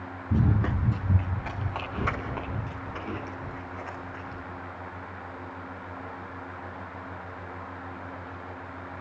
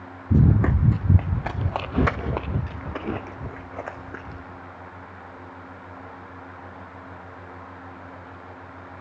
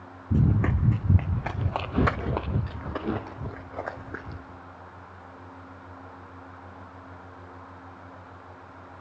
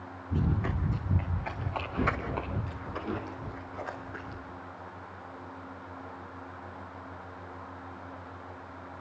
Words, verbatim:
(no speech)